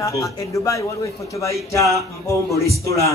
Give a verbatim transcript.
In Dubai, what way for Chabaita Mbombo restaurant?